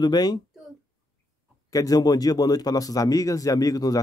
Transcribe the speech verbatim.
Tudo bem? Tudo. Quer dizer um bom dia, boa noite para nossas amigas e amigos nos